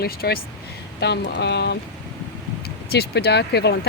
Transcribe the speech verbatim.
щось там. Ті ж подяки волонтерам.